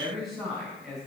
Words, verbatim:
every side as